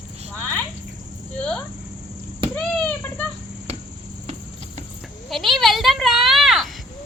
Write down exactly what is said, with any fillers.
One two three పట్టుకో. హెనీ వెళ్దాం రా.